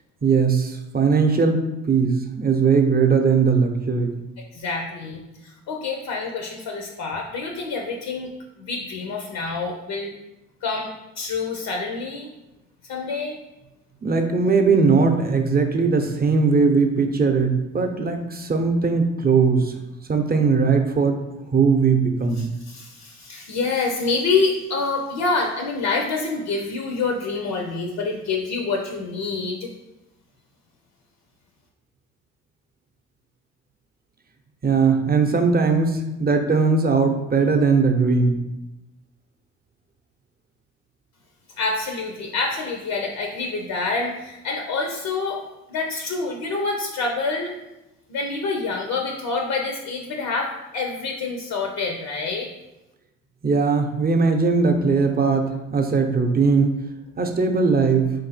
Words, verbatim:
Yes, financial peace is way greater than the luxury. Exactly. Okay, final question for this part. Do you think everything we dream of now will come true suddenly someday? Like maybe not exactly the same way we picture it, but like something close, something right for who we become. Yes, maybe, uh, yeah, I mean, life doesn't give you your dream always, but it gives you what you need. Yeah, and sometimes that turns out better than the dream. Absolutely, absolutely, I I agree with that. And, and also, that's true. You know what struggle? When we were younger, we thought by this age we'd have everything sorted, right? Yeah, we imagine the clear path, a set routine, a stable life,